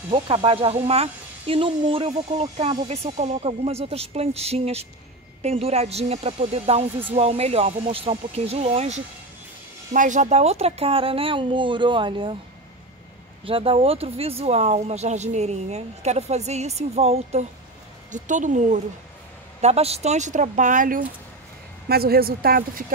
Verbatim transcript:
Vou acabar de arrumar e no muro eu vou colocar, vou ver se eu coloco algumas outras plantinhas penduradinha para poder dar um visual melhor. Vou mostrar um pouquinho de longe, mas já dá outra cara, né? O muro, olha, já dá outro visual, uma jardineirinha. Quero fazer isso em volta de todo o muro. Dá bastante trabalho, mas o resultado fica